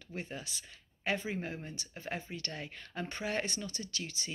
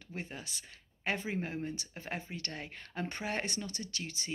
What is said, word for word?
with us every moment of every day. And prayer is not a duty,